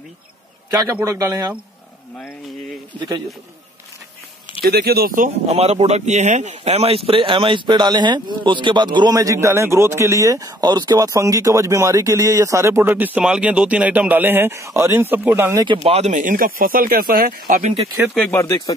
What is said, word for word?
क्या क्या प्रोडक्ट डाले हैं आप? मैं ये दिखाइए सर। ये देखिए दोस्तों, हमारा प्रोडक्ट ये है एम आई स्प्रे। एम आई स्प्रे डाले हैं, उसके बाद ग्रो मैजिक डाले हैं ग्रोथ के लिए, और उसके बाद फंगी कवच बीमारी के लिए। ये सारे प्रोडक्ट इस्तेमाल किए, दो तीन आइटम डाले हैं। और इन सबको डालने के बाद में इनका फसल कैसा है आप इनके खेत को एक बार देख सकते हैं।